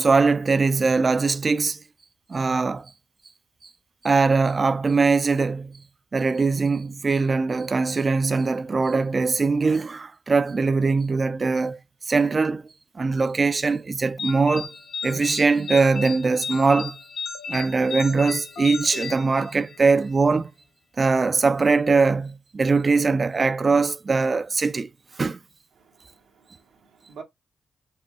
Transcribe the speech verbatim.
solid there is a logistics uh, are uh, optimized, the reducing fuel and uh, consumption and that product a single truck delivering to that uh, central and location is that more efficient uh, than the small and uh, vendors each the market their own the separate uh, deliveries and across the city.